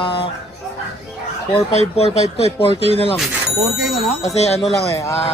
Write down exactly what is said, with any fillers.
four five four five to eh, four K na lang. four K na lang? Kasi ano lang eh, ah,